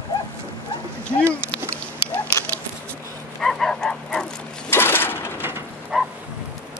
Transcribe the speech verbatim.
Can you?